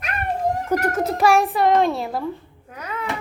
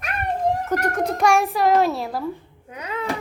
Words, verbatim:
Kutu kutu pense oynayalım.